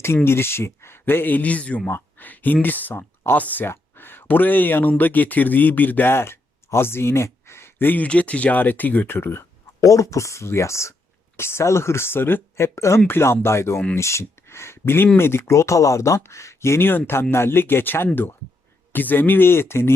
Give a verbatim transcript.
girişi ve Elysium'a, Hindistan, Asya, buraya yanında getirdiği bir değer, hazine ve yüce ticareti götürdü. Orpus'suz yaz. Kişisel hırsları hep ön plandaydı onun için. Bilinmedik rotalardan yeni yöntemlerle geçendi o. Gizemi ve yeteneği